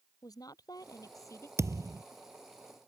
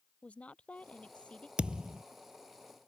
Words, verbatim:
was not bad and exceeded